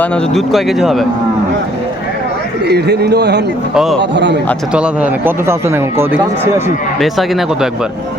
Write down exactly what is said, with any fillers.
দুধ কয় কেজি হবে? ও আচ্ছা, তলা ধরা নেই। কত চাচ্ছেন এখন? কত দেখি? বেচা কিনা কত একবার?